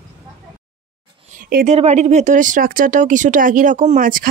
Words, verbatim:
এদের বাড়ির ভেতরের স্ট্রাকচারটাও কিছুটা একই রকম, মাঝখানে